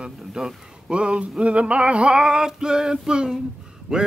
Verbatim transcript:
Well, in my heart playing boom.